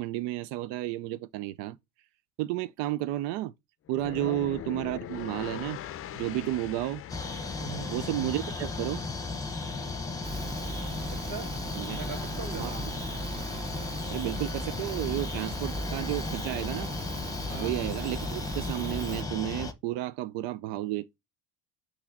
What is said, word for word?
मंडी में ऐसा होता है, ये मुझे पता नहीं था। तो तुम एक काम करो ना, पूरा जो तुम्हारा माल है ना, जो भी तुम उगाओ, वो सब मुझे सजेस्ट करो। अच्छा, मैं लगा सकता हूँ क्या? हाँ, ये बिल्कुल कर सकते हो। जो ट्रांसपोर्ट का जो खर्चा आएगा ना, हाँ। वही आएगा, लेकिन उसके सामने मैं तुम्हें पूरा का पूरा भाव दे